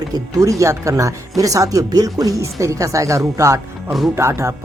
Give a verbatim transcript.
की दूरी याद करना है मेरे साथियों। बिल्कुल ही इस तरीके से आएगा रूट आठ और रूट आठ